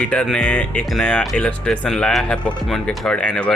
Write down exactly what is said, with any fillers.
Twitter ने एक नया इलस्ट्रेशन लाया है पोकेमॉन के थर्ड एनिवर्सरी